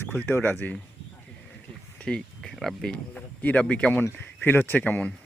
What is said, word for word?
খুলতেও রাজি। ঠিক রাব্বি, কি রাব্বি কেমন ফিল হচ্ছে কেমন?